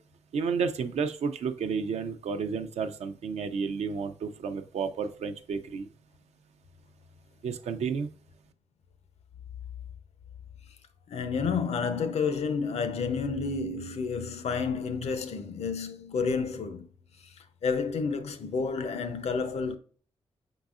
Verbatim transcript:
Even the simplest foods look elegant. Croissants are something I really want to from a proper French bakery. Yes, continue. And you know, another cuisine I genuinely f- find interesting is Korean food. Everything looks bold and colorful